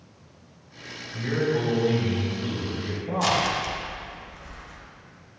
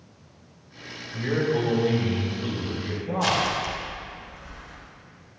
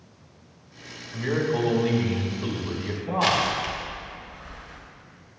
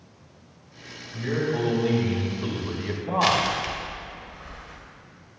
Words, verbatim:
Miracle only means the liberty of God.